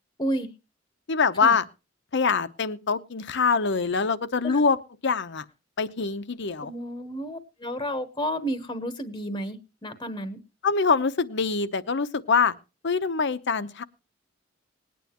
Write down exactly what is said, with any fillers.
อุ๊ย ที่แบบคว่่าะ ขยะเต็มโต๊ะกินข้าวเลย แล้วเราก็จะรวบทุกอย่างอะไปทิ้งทีเดียโว อ้โฮ แล้วเราก็มีความรู้สึกดีไหม ณ ตอนนั้น? ก็มีความรู้สึกดี แต่ก็รู้สึกว่า เฮ้ย ทำไมจานชาม